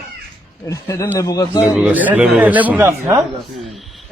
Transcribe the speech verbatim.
এটা লেবু গাছ লেবু গাছ লেবু গাছ হ্যাঁ